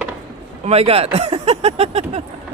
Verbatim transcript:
Oh my god.